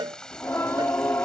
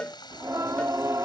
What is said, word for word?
(no speech)